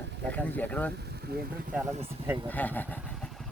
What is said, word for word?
ఎక్కడ చాలా